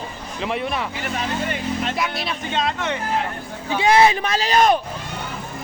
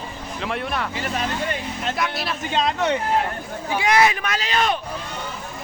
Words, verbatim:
Lumayo na. Kang ina. Sige, lumalayo!